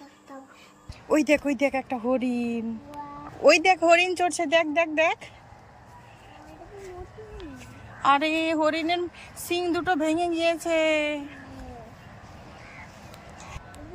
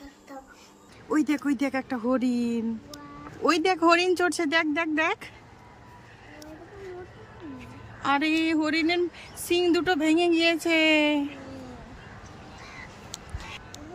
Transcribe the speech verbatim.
ওই দেখ ওই দেখ একটা হরিণ, ওই দেখ হরিণ চড়ছে, দেখ দেখ দেখ। আরে হরিণের শিং দুটো ভেঙে গিয়েছে।